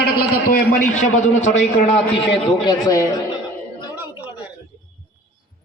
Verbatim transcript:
अडकला जातोय मनीषच्या बाजूने चढाई करणं अतिशय धोक्याचं आहे.